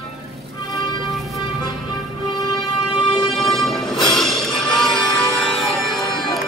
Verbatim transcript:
(no speech)